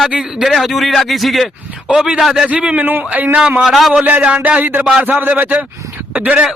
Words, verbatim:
ਜਿਹੜੇ ਹਜ਼ੂਰੀ ਰਾਗੀ ਸੀਗੇ ਉਹ ਵੀ ਦੱਸਦੇ ਸੀ ਵੀ ਮੈਨੂੰ ਇੰਨਾ ਮਾੜਾ ਬੋਲਿਆ ਜਾਣ ਡਿਆ ਸੀ ਦਰਬਾਰ ਸਾਹਿਬ ਦੇ ਵਿੱਚ ਜਿਹੜੇ